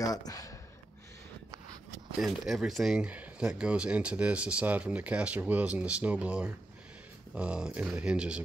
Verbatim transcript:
got and everything that goes into this aside from the caster wheels and the snowblower uh, and the hinges.